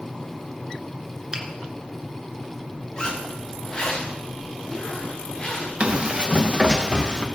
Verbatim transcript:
(no speech)